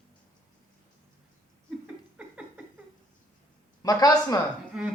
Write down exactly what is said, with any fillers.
Makas mı?